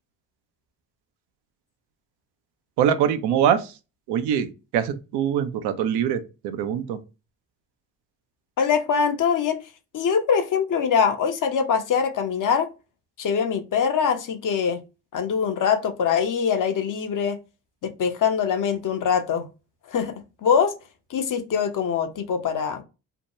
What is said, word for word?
Hola Cori, ¿cómo vas? Oye, ¿qué haces tú en tus ratos libres? Te pregunto. Hola Juan, ¿todo bien? Y hoy, por ejemplo, mira, hoy salí a pasear, a caminar, llevé a mi perra, así que anduve un rato por ahí, al aire libre, despejando la mente un rato. ¿Vos qué hiciste hoy como tipo para